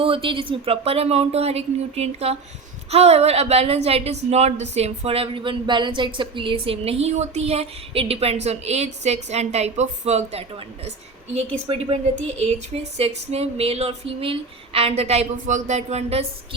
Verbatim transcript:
होती है जिसमें प्रॉपर अमाउंट हो हर एक न्यूट्रिएंट का। However a balance diet is not the same for everyone. Balance diet सबके लिए सेम नहीं होती है। It depends on as, sex and type of work that one does. ये किस पर डिपेंड रहती है? एज पे, सेक्स में, मेल और female, and the type of work that one does.